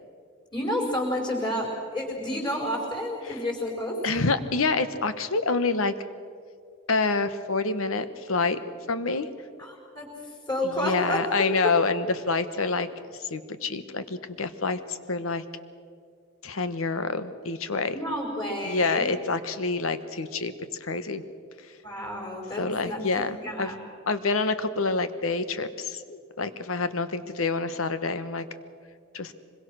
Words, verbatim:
You know so much about it. Do you go often? Because you're so close. Yeah, it's actually only like a forty minute flight from me. That's so Yeah, I close. know. And the flights are like super cheap. Like you can get flights for like ten euro each way. No Yeah, way. it's actually like too cheap. It's crazy. Wow, So that's like, nuts. yeah, I've Yeah. I've been on a couple of like day trips. Like if I had nothing to do on a Saturday, I'm like just